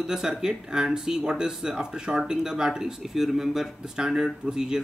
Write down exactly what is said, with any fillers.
the circuit and see what is uh, after shorting the batteries. If you remember the standard procedure